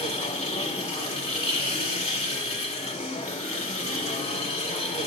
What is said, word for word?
(no speech)